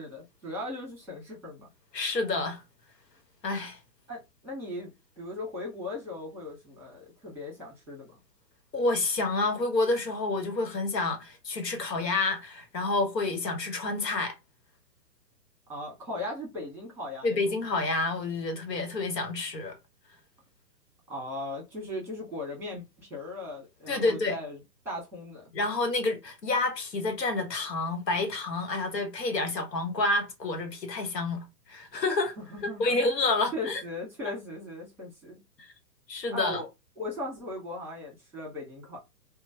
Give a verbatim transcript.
对的，主要就是省事儿嘛。是的，哎，哎，那你比如说回国的时候会有什么特别想吃的吗？我想啊，回国的时候我就会很想去吃烤鸭，然后会想吃川菜。啊，烤鸭是北京烤鸭吗？对，北京烤鸭，我就觉得特别特别想吃。啊，就是就是裹着面皮儿的，对对对，然后带大葱的。然后那个鸭皮再蘸着糖，白糖，哎呀，再配点儿小黄瓜，裹着皮，太香了。我已经饿了。确实，确实是，确实。哎，是的，我我上次回国好像也吃了北京烤